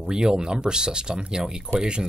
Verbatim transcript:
real number system, you know, equations